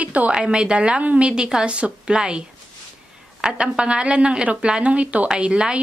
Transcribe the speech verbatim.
Ito ay may dalang medical supply. At ang pangalan ng eroplanong ito ay Lion